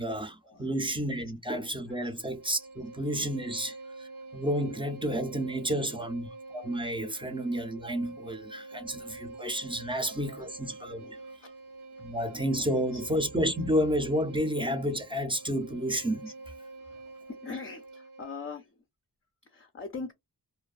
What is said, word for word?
uh, pollution and types of their effects. So pollution is a growing threat to health and nature. So I'm got my friend on the other line who will answer a few questions and ask me questions about uh, things. So the first question to him is, what daily habits adds to pollution? uh, I think